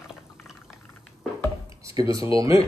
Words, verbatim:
Let's give this a little mix.